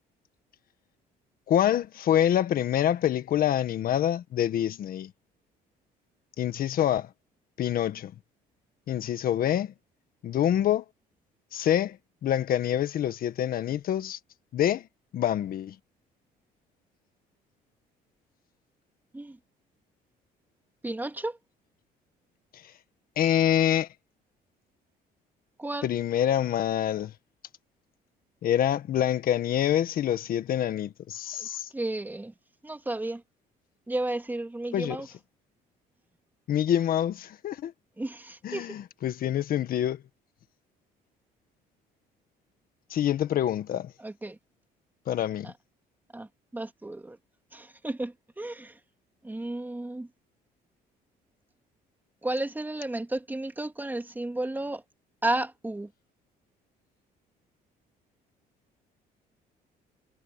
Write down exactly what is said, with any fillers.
¿Cuál fue la primera película animada de Disney? Inciso A, Pinocho. Inciso B, Dumbo. C, Blancanieves y los siete enanitos. D, Bambi. ¿Pinocho? Eh, ¿Cuál? Primera mal. Era Blancanieves y los siete enanitos. Que no sabía. Ya iba a decir Mickey Pues yo Mouse. sé. Mickey Mouse. Pues tiene sentido. Siguiente pregunta Ok. para mí. Ah, ah, vas tú, Eduardo. Mm, ¿Cuál es el elemento químico con el símbolo A U?